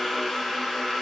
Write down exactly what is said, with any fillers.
(no speech)